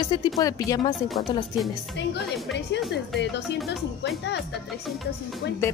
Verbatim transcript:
¿Este tipo de pijamas en cuánto las tienes? Tengo de precios desde doscientos cincuenta hasta trescientos cincuenta. De